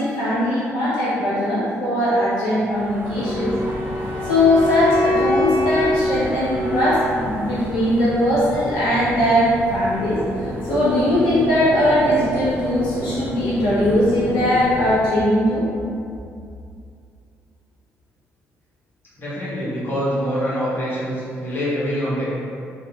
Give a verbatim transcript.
family contact button for urgent communications. So, such tools can strengthen trust between the person and their families. So, do you think that uh, digital tools should be introduced in their uh, training too? Definitely, because modern operations rely heavily on tech.